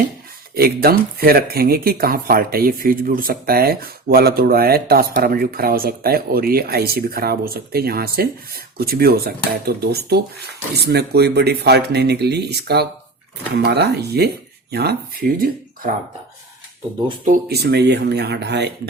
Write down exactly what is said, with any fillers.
एकदम फिर रखेंगे कि कहाँ फॉल्ट है। ये फ्यूज भी उड़ सकता है, वाला तोड़ा है, ट्रांसफार्मर भी खराब हो सकता है और ये आईसी भी खराब हो सकते हैं, यहाँ से कुछ भी हो सकता है। तो दोस्तों इसमें कोई बड़ी फॉल्ट नहीं निकली, इसका हमारा ये यहाँ फ्यूज खराब था। तो दोस्तों इसमें ये हम यहाँ ढाई